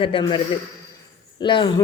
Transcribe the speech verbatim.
வருது.